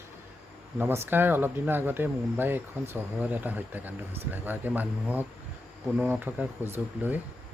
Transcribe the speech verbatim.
নমস্কাৰ। অলপ দিনৰ আগতে মুম্বাই এখন চহৰত এটা হত্যাকাণ্ড হৈছিল। এগৰাকী মানুহক কোনো নথকাৰ সুযোগ লৈ